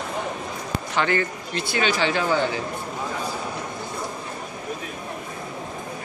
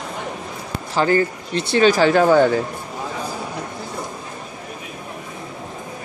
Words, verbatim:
다리 위치를 잘 잡아야 돼.